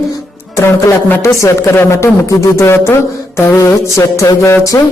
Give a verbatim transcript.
ત્રણ કલાક માટે સેટ કરવા માટે મૂકી દીધો હતો. તો હવે સેટ થઈ ગયો છે.